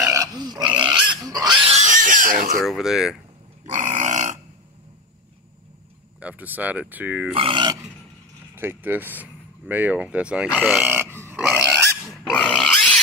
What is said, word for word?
The friends are over there. I've decided to take this male that's uncut